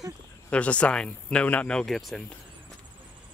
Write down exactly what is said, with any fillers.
There's a sign. No, not Mel Gibson.